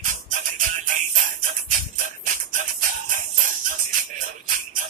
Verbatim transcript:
(no speech)